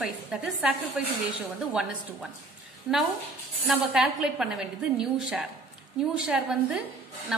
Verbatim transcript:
that is sacrifice ratio வந்து one is to one. Now நம்ம calculate பண்ண வேண்டியது new share. New share வந்து